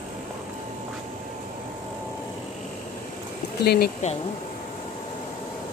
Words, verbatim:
Clinic पे आया हूँ।